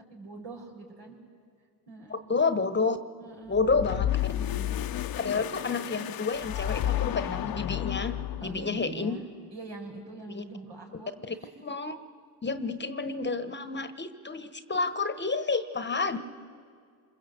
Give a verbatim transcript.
tapi bodoh gitu kan. Bodoh, bodoh, bodoh banget. Padahal tuh anak yang kedua yang cewek itu aku lupa nama bibinya, bibinya Hein. Iya yang itu yang bibinya aku ngomong yang bikin meninggal mama itu ya si pelakor ini, Pan.